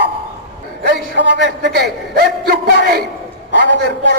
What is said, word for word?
এই সমাবেশ থেকে একটু পরে আমাদের